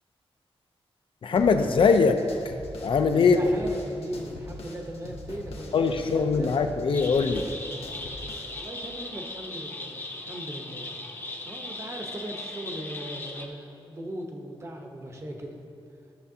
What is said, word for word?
محمد ازيك؟ عامل ايه؟ يا حبيبي الحمد لله تمام. فينك ولا اول ايه؟ الشغل معاك ايه؟ قول لي. والله تمام الحمد لله الحمد لله. اه انت عارف طبيعة الشغل، آه، ضغوط وتعب ومشاكل.